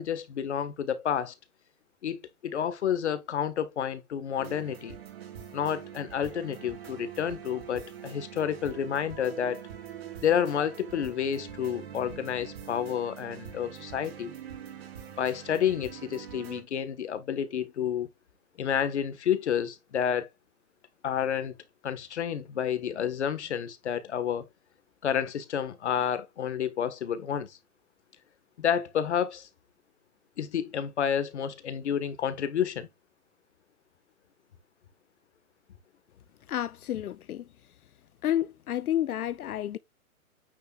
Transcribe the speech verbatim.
just belong to the past. It, it offers a counterpoint to modernity, not an alternative to return to, but a historical reminder that there are multiple ways to organize power and uh, society. By studying it seriously, we gain the ability to imagine futures that aren't constrained by the assumptions that our current system are only possible once. That perhaps is the empire's most enduring contribution. Absolutely. And I think that idea